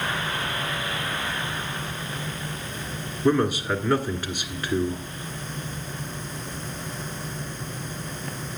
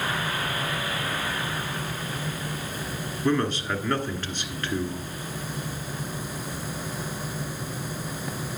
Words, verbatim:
Wemyss had nothing to see to.